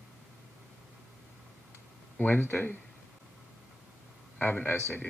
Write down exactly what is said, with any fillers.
Wednesday? I have an essay due.